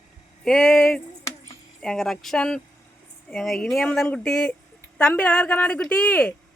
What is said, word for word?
ஏ எங்கள் ரக்ஷன், எங்கள் இனியமுதன் குட்டி, தம்பி நல்லா இருக்கானாடி குட்டி?